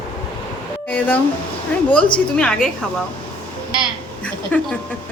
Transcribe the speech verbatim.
এই দাও, আমি বলছি তুমি আগে খাবাও। হ্যাঁ